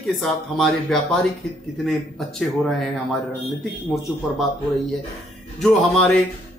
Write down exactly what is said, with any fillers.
के साथ हमारे व्यापारिक हित कितने अच्छे हो रहे हैं, हमारे रणनीतिक मोर्चों पर बात हो रही है, जो हमारे